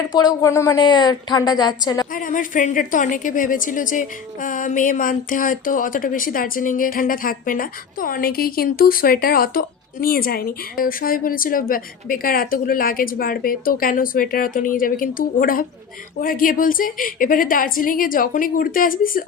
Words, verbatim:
এরপরেও কোনো মানে ঠান্ডা যাচ্ছে না। আর আমার ফ্রেন্ডের তো অনেকে ভেবেছিল যে মে মান্থে হয়তো অতটা বেশি দার্জিলিংয়ে ঠান্ডা থাকবে না, তো অনেকেই কিন্তু সোয়েটার অত নিয়ে যায়নি। সবাই বলেছিল বেকার এতগুলো লাগেজ বাড়বে, তো কেন সোয়েটার অত নিয়ে যাবে, কিন্তু ওরা ওরা গিয়ে বলছে এবারে দার্জিলিংয়ে যখনই ঘুরতে আসবি